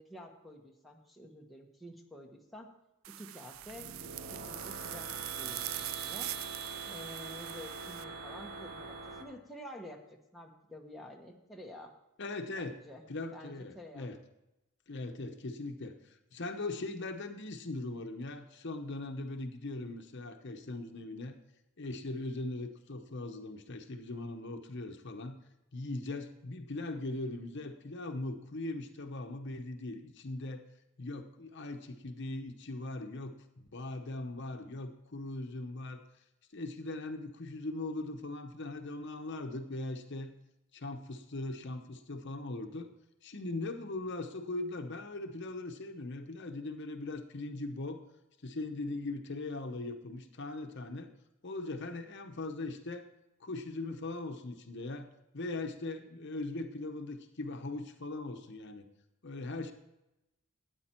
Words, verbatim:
pilav koyduysan, şey, özür dilerim pirinç koyduysan iki kase sıcak e, zeytin falan tadına bakacaksın. Bir de tereyağıyla yapacaksın abi pilavı yani. Tereyağı. Evet evet. Bence. Pilav Bence tereyağı. tereyağı. Evet. Evet evet kesinlikle. Sen de o şeylerden değilsindir umarım ya. Son dönemde böyle gidiyorum mesela arkadaşlarımızın evine. Eşleri özenerek sofra hazırlamışlar. İşte bizim hanımla oturuyoruz falan. Yiyeceğiz. Bir pilav geliyor önümüze. Pilav mı, kuru yemiş tabağı mı belli değil. İçinde yok ay çekirdeği içi var, yok badem var, yok kuru üzüm var. İşte eskiden hani bir kuş üzümü olurdu falan filan. Hadi onu anlardık veya işte çam fıstığı, şam fıstığı falan olurdu. Şimdi ne bulurlarsa koydular. Ben öyle pilavları sevmiyorum. Ya pilav dedim böyle biraz pirinci bol. İşte senin dediğin gibi tereyağıyla yapılmış tane tane olacak. Hani en fazla işte kuş üzümü falan olsun içinde ya. Veya işte Özbek pilavındaki gibi havuç falan olsun yani. Böyle her